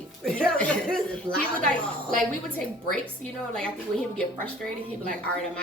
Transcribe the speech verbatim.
He would like, like we would take breaks, you know. Like I think when he would get frustrated, he'd be like, "All right, I'm